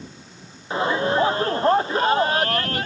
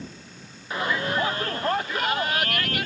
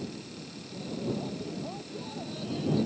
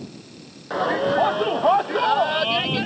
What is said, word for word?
Hustle, hustle!